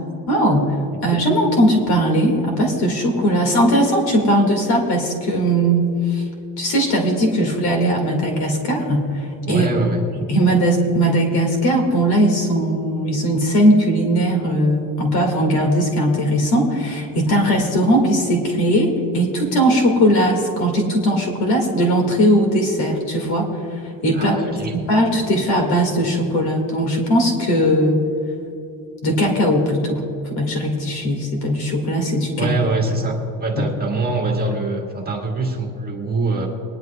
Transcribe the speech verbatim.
Oh, heu, jamais entendu parler à base de chocolat. C'est intéressant que tu parles de ça parce que, mmh, tu sais, je t'avais dit que je voulais aller à Madagascar et Ouais, ouais, ouais. et Madas Madagascar, bon là, ils sont ils ont une scène culinaire, heu, un peu avant-gardiste qui est intéressant et tu un restaurant qui s'est créé et tout est en chocolat. Quand je dis tout en chocolat, c'est de l'entrée au dessert, tu vois? Et Ah pas ouais, OK. principal, tout est fait à base de chocolat. Donc je pense que de cacao plutôt. Faudrait que je rectifie. C'est pas du chocolat, c'est du Ouais, cacao. ouais, c'est ça. Ouais, tu as tu as moins, on va dire, le enfin, tu as un peu plus le goût, heu